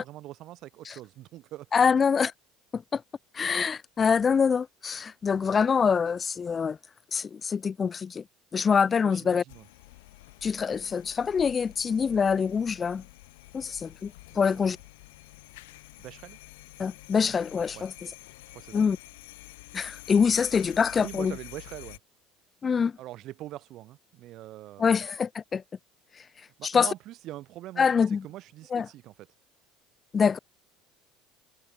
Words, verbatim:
vraiment de ressemblance avec autre chose, donc heu Ah non, non. Ah non, non, non. Donc vraiment, heu, c'est, heu, ouais, c'est c'était compliqué. Je me rappelle, on se balad J'imagine, ouais. tu te ra enfin, tu te rappelles les petits livres là, les rouges là? Comment ça s'appelait? Pour les congés Becherel? Becherel, ouais, je crois Ouais, que c'était ça. je crois que c'est ça. Mmh. Et oui, ça, c'était du par cœur Oui, pour moi le j'avais le Becherel, ouais. Mmh mh. Alors je l'ai pas ouvert souvent, hein, mais heu Ouais. bah, Je moi, pense en plus, il y a un problème pas aussi, non c'est que moi je suis ouais. dyslexique, en fait. D'accord.